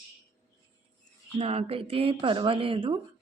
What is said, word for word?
నాకైతే పర్వాలేదు.